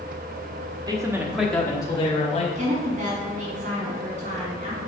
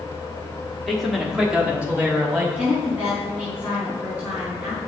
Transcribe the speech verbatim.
Bake them in a quick oven until they are light. Kenneth and Beth remained silent for a time after